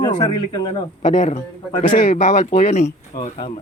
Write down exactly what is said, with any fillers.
Yung sarili kang ano? Pader. Pader. Kasi bawal po yun eh. Oo, tama.